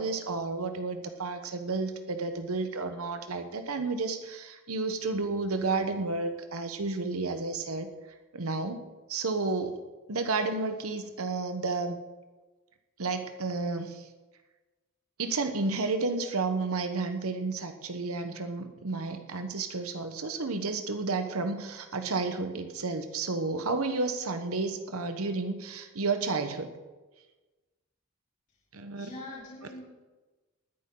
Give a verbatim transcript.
office or whatever the parks are built, whether they built or not, like that. And we just used to do the garden work as usually, as I said now. So the garden work is uh, the like uh, it's an inheritance from my grandparents actually, and from my ancestors also. So we just do that from our childhood itself. So how were your Sundays uh, during your childhood?